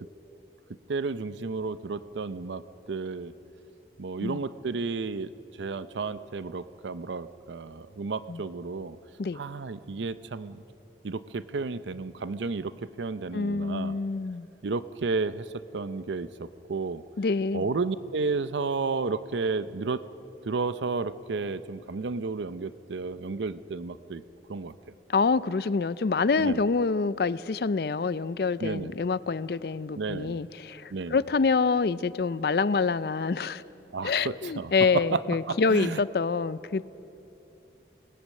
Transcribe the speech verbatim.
그때를 중심으로 들었던 음악들 뭐 이런 음. 것들이 제 저한테 뭐랄까 뭐랄까 음악적으로 네. '아 이게 참 이렇게 표현이 되는 감정이 이렇게 표현되는구나.' 음. 이렇게 했었던 게 있었고 네. 어른이 돼서 이렇게 늘어 들어서 이렇게 좀 감정적으로 연결되어 연결됐던 음악도 있고 그런 것 같아요. 아 그러시군요. 좀 많은 네네. 경우가 있으셨네요, 연결된 네네. 음악과 연결된 네네. 부분이. 네. 그렇다면 이제 좀 말랑말랑한 아 그렇죠. 예 그 기억이 있었던 그